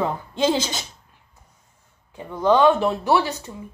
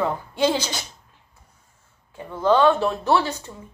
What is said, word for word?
Wrong. Yeah, Kevin Love, don't do this to me.